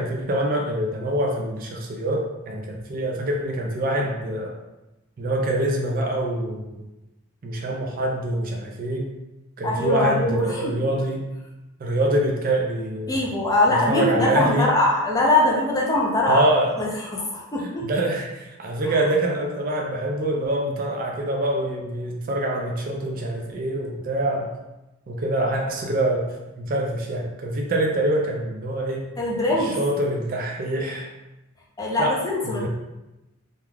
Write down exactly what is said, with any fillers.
في تنوع تنوع في الشخصيات، يعني كان في فاكر ان كان في واحد اللي هو كاريزما بقى ومش همه حد ومش عارف ايه. كان في ايوه واحد وريم. رياضي رياضي بيتكلم بيبو، اه لا بيتفرج بيبو على ده كان الاهلي. مطرقع، لا لا ده بيبو ده كان مطرقع اه لذيذ. ده على فكره ده كان اكتر واحد بحبه، اللي هو مطرقع كده بقى وبيتفرج على ماتشات ومش عارف ايه وبتاع وكده، حاسس كده مفرفش يعني. كان في التالت تقريبا كان اللي هو ايه، البرنس. الشاطر الدحيح. لا ده لا سنسوري.